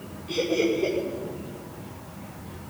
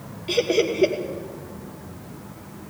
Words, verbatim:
(no speech)